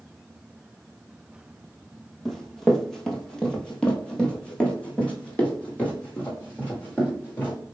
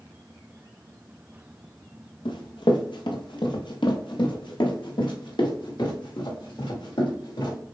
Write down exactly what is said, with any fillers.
(no speech)